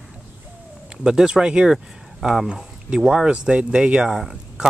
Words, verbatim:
But this right here, um, the wires, they, they uh,